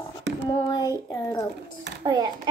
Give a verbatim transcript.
my uh, goat. Oh yeah.